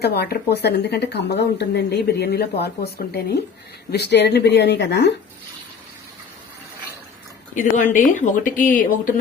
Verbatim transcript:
Water పోస్తాను, ఎందుకంటే కమ్మగా ఉంటుందండి బిర్యానీలో పాలు పోసుకుంటేనే. వెజిటేరియన్ బిర్యానీ కదా. ఇదిగోండి ఒకటికి ఒకటి